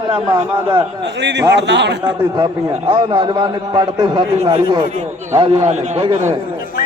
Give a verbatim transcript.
ਮਾਮਾ ਦਾ ਭਾਰਤੀ ਪੜਦਾ ਤੇ ਸਾਪੀਆਂ ਆਹ ਨੌਜਵਾਨ ਨੇ ਪੜ ਤੇ ਸਾਪੀ ਮਾਰੀ ਹੋ ਨੌਜਵਾਨ ਨੇ